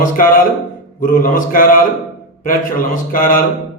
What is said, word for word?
నమస్కారాలు గురువు నమస్కారాలు ప్రేక్షకుల నమస్కారాలు.